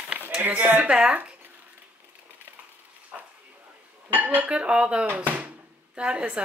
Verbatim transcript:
And this is the back. Look at all those. That is a